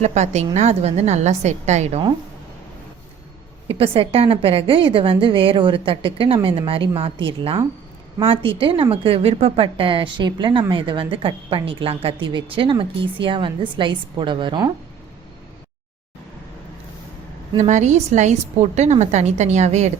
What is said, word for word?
இதில் பார்த்திங்கன்னா அது வந்து நல்லா செட் ஆகிடும். இப்போ செட் ஆன பிறகு இதை வந்து வேறு ஒரு தட்டுக்கு நம்ம இந்த மாதிரி மாற்றிடலாம். மாற்றிட்டு நமக்கு விருப்பப்பட்ட ஷேப்பில் நம்ம இதை வந்து கட் பண்ணிக்கலாம். கத்தி வச்சு நமக்கு ஈஸியாக வந்து ஸ்லைஸ் போட வரும். இந்த மாதிரி ஸ்லைஸ் போட்டு நம்ம தனித்தனியாகவே எடுத்து